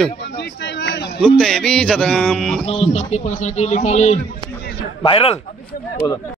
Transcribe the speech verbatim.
look त heavy छ त भाइरल